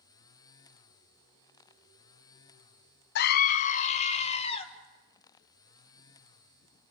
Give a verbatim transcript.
(no speech)